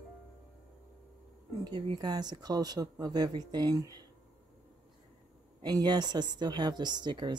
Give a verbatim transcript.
And give you guys a close-up of everything. And yes, I still have the stickers.